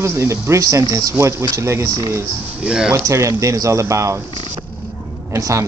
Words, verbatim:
In a brief sentence, what what your legacy is, yeah. what Terry M. Dane is all about, and family.